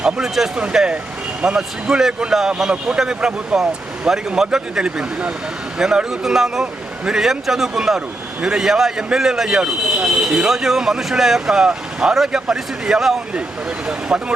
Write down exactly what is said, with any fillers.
అమలు చేస్తుంటే మన సిగ్గు లేకుండా మన కూటమి ప్రభుత్వం వారికి మద్దతు తెలిపింది. నేను అడుగుతున్నాను, మీరు ఏం చదువుకున్నారు? మీరు ఎలా ఎమ్మెల్యేలు అయ్యారు? ఈరోజు మనుషుల యొక్క ఆరోగ్య పరిస్థితి ఎలా ఉంది? పదమూడు